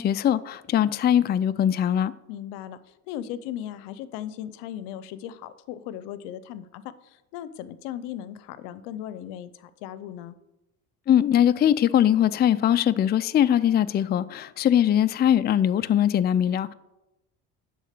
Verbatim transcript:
决策，这样参与感就更强了。明白了。那有些居民啊，还是担心参与没有实际好处，或者说觉得太麻烦。那怎么降低门槛儿，让更多人愿意参加入呢？嗯，那就可以提供灵活参与方式，比如说线上线下结合，碎片时间参与，让流程呢简单明了。